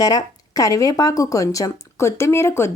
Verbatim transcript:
కరివేపాకు కొంచెం, కొత్తిమీర కొద్ది